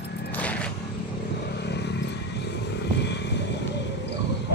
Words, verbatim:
(no speech)